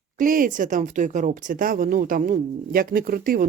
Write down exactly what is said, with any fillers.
клеїться там в той коробці, да, воно там, ну, як не крути, воно